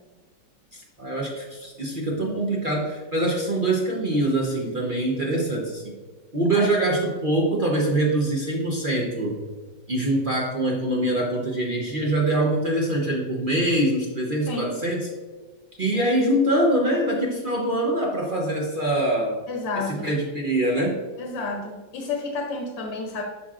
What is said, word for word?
Ah, eu acho que isso fica tão complicado, mas acho que são dois caminhos, assim, também interessantes, assim. Uber eu já gasto pouco, talvez se eu reduzir cem por cento e juntar com a economia da conta de energia, já dê algo interessante ali por mês, uns trezentos, Sim, quatrocentos. E aí juntando, né, daqui pro final do ano dá pra fazer essa, esse exato, pé de meia, né? exato. E você fica atento também, sabe?